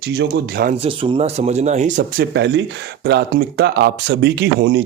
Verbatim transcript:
चीज़ों को ध्यान से सुनना समझना ही सबसे पहली प्राथमिकता आप सभी की होनी